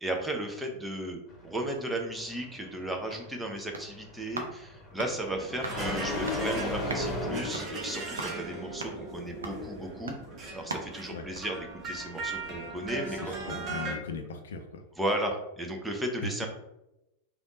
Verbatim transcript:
Et après le fait de remettre de la musique, de la rajouter dans mes activités, là, ça va faire que je vais vraiment l'apprécier plus et puis surtout quand tu as des morceaux qu'on connaît beaucoup, beaucoup. Alors ça fait toujours plaisir d'écouter ces morceaux qu'on connaît, mais quand on On les connaît par cœur, quoi. voilà et donc le fait de laisser un